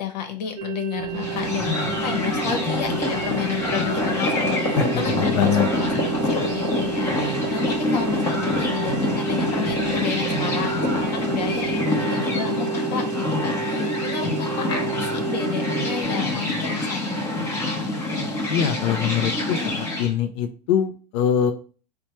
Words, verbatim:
Kakak ini mendengar Kakak dengan apa ya, nostalgia gitu permainan tradisional seperti itu. Bahkan kan Kakak sudah masuk masih usia muda. Nah, tapi kalau misalnya nih dibandingkan dengan permainan modern sekarang, sekarang kan udah ada handphone dan juga komputer gitu kan. Menurut Kakak apa sih bedanya yang paling terasa gitu? Iya, kalau menurutku saat ini itu, eee